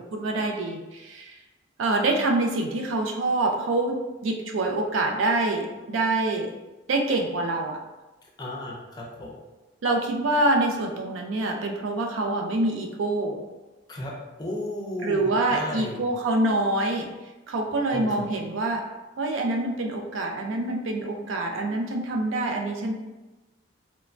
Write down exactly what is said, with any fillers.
พูดว่าได้ดีเอ่อได้ทำในสิ่งที่เขาชอบเขาหยิบฉวยโอกาสได้ได้ได้เก่งกว่าเราอะ อาๆครับผมเราคิดว่าในส่วนตรงนั้นเนี่ยเป็นเพราะว่าเขาอะไม่มีอีโกครับโอ้หรือว่าใช่อีโกเขาน้อยเขาก็เลยมองโอ้ถูกเห็นว่าเฮ้ยอันนั้นมันเป็นโอกาสอันนั้นมันเป็นโอกาสอันนั้นฉันทำได้อันนี้ฉัน